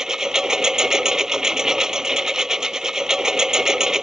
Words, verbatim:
(no speech)